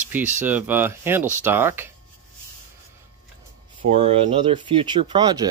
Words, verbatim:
piece of uh, handle stock for another future project.